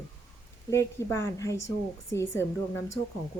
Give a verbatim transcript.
เลขที่บ้านให้โชคสีเสริมดวงนำโชคของคุณ